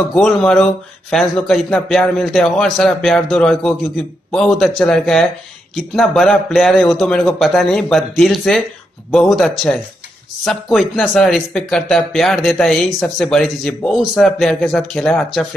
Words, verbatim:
गोल मारो। फैंस लोग का जितना प्यार मिलता है और सारा प्यार दो रॉय को, क्योंकि बहुत अच्छा लड़का है। कितना बड़ा प्लेयर है वो तो मेरे को पता नहीं, बट दिल से बहुत अच्छा है। सबको इतना सारा रिस्पेक्ट करता है, प्यार देता है, यही सबसे बड़ी चीज है। बहुत सारा प्लेयर के साथ खेला है, अच्छा